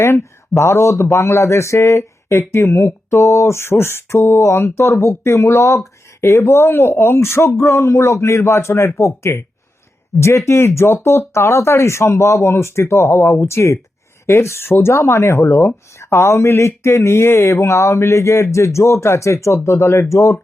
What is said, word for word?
ভারত বাংলাদেশে একটি মুক্ত, সুষ্ঠু, অন্তর্ভুক্তিমূলক এবং অংশগ্রহণমূলক নির্বাচনের পক্ষে, যেটি যত তাড়াতাড়ি সম্ভব অনুষ্ঠিত হওয়া উচিত। এর সোজা মানে হলো আওয়ামী লীগকে নিয়ে এবং আওয়ামী লীগের যে জোট আছে, চোদ্দ দলের জোট,